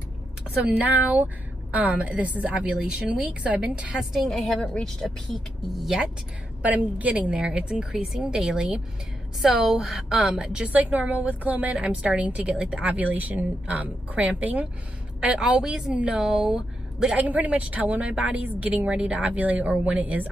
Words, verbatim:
So now um, this is ovulation week. So I've been testing. I haven't reached a peak yet, but I'm getting there. It's increasing daily. So um, just like normal with Clomid, I'm starting to get like the ovulation um, cramping. I always know, like I can pretty much tell when my body's getting ready to ovulate or when it is